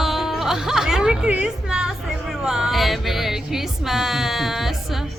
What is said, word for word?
Merry Christmas, everyone! Eh, Merry Christmas!